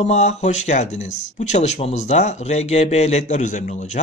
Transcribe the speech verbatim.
Hoş geldiniz. Bu çalışmamızda R G B ledler üzerine olacak.